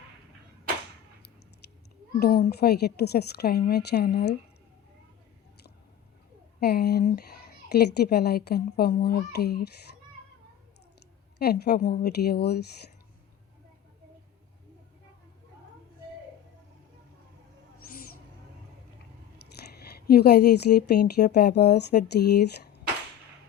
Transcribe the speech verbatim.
Don't forget to subscribe my channel and click the bell icon for more updates and for more videos. You guys easily paint your pebbles with these